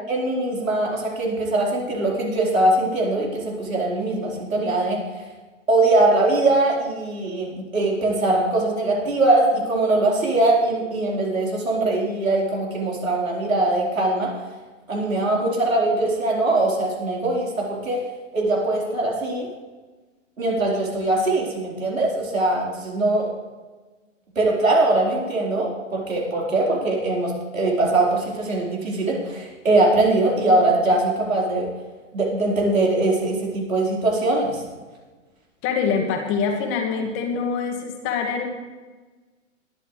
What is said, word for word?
en mí misma, o sea, que empezara a sentir lo que yo estaba sintiendo y que se pusiera en mi misma sintonía de odiar la vida y eh, pensar cosas negativas, y como no lo hacía y, y en vez de eso sonreía y como que mostraba una mirada de calma, a mí me daba mucha rabia y yo decía, no, o sea, es una egoísta porque ella puede estar así mientras yo estoy así, ¿sí me entiendes? O sea, entonces no... Pero claro, ahora lo entiendo. ¿Por qué? ¿Por qué? Porque hemos he pasado por situaciones difíciles, he aprendido y ahora ya soy capaz de, de, de entender ese, ese tipo de situaciones. Claro, y la empatía finalmente no es estar